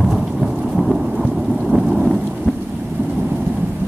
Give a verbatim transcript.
(no speech)